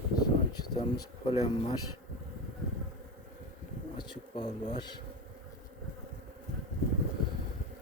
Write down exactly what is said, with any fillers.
Son çıtamız polen var. Açık bal var.